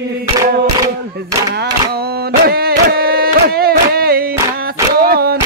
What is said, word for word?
যাও রে নাচন